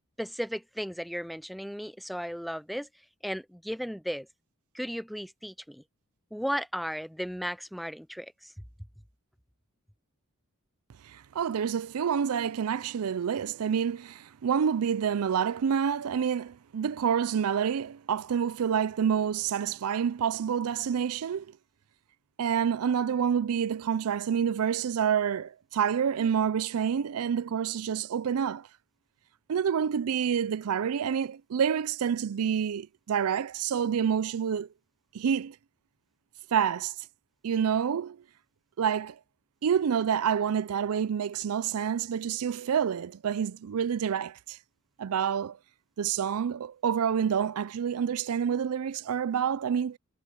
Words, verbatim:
specific things that you're mentioning me, so I love this. And given this, could you please teach me what are the Max Martin tricks? Oh, there's a few ones I can actually list. I mean, one would be the melodic math. I mean, the chorus melody often will feel like the most satisfying possible destination. And another one would be the contrast. I mean, the verses are tighter and more restrained, and the choruses just open up. Another one could be the clarity. I mean, lyrics tend to be direct, so the emotion will hit fast, you know? Like, you know that I want it that way makes no sense, but you still feel it. But he's really direct about the song. Overall, we don't actually understand what the lyrics are about. I mean,